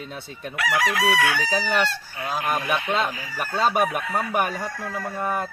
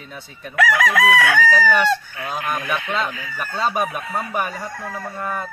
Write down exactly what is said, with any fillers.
Nasi Kanuk Matubi, Buli Kanlas, uh, Black, La, Black Laba, Black Mamba, lahat no ng mga